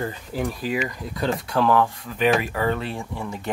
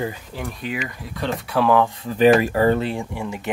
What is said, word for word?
in here. It could have come off very early in, in the game.